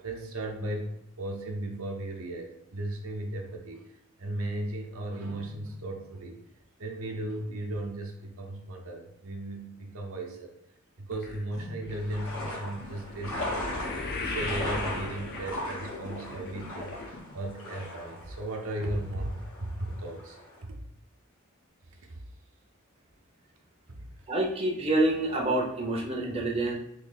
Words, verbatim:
Let's start by pausing before we react, listening with empathy, and managing our emotions thoughtfully. When we do, we don't just become smarter, we become wiser. Because emotional intelligence is not just a skill, it's a way of living that transforms how we think, work, and bond. So, what are your more thoughts? I keep hearing about emotional intelligence